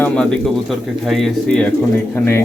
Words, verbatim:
মাদি কবুতরকে খাইয়েছি, এখন এখানে